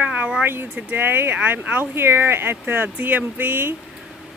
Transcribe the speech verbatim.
How are you today? I'm out here at the D M V